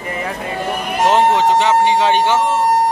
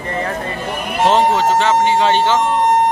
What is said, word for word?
यार ट्रेन को हॉन्क हो चुका है अपनी गाड़ी का।